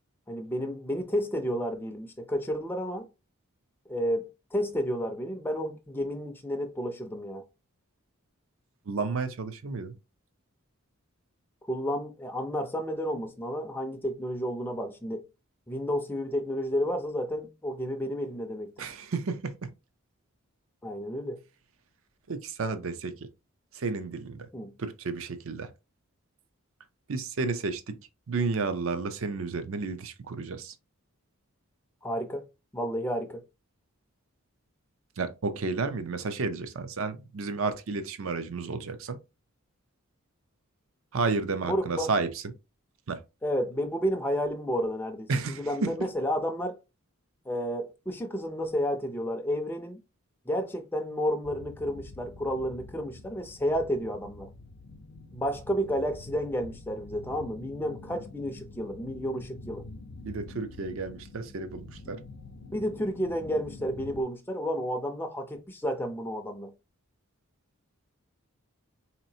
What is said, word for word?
Hani benim beni test ediyorlar diyelim, işte kaçırdılar ama e, test ediyorlar beni. Ben o geminin içinde net dolaşırdım ya. Kullanmaya çalışır mıydın? Kullan e, anlarsam neden olmasın, ama hangi teknoloji olduğuna bak. Şimdi Windows gibi bir teknolojileri varsa zaten o gemi benim elimde demektir. Aynen öyle. Peki sana dese ki senin dilinde, Hı. Türkçe bir şekilde. Biz seni seçtik. Dünyalılarla senin üzerinden iletişim kuracağız. Harika. Vallahi harika. Yani okeyler miydi? Mesela şey diyeceksen sen bizim artık iletişim aracımız olacaksın. Hayır deme Moruk hakkına bak, sahipsin. Ne? evet be- bu benim hayalim bu arada neredeyse. Çünkü ben de mesela adamlar e, ışık hızında seyahat ediyorlar. Evrenin gerçekten normlarını kırmışlar, kurallarını kırmışlar ve seyahat ediyor adamlar. Başka bir galaksiden gelmişler bize, tamam mı? Bilmem kaç bin ışık yılı, milyon ışık yılı. Bir de Türkiye'ye gelmişler, seni bulmuşlar. Bir de Türkiye'den gelmişler, beni bulmuşlar. Ulan o adamlar hak etmiş zaten bunu, o adamlar.